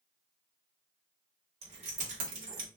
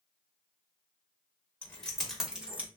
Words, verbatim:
(no speech)